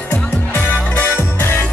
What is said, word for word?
(no speech)